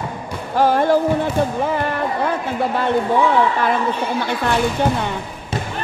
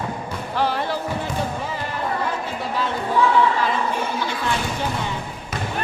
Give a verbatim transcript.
Oh, hello muna sa vlog. Oh, nagba-volleyball. Parang gusto ko makisali dyan ah.